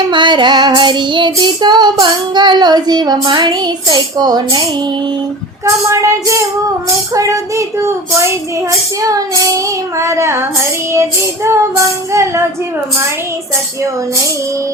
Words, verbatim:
મારા હરિયે દીધો બંગલો જીવ માણી શક્યો નહીં. કમળ જેવું મુખડું દીધું કોઈ દી હસ્યો નહીં. મારા હરિયે દીધો બંગલો જીવ માણી શક્યો નહીં.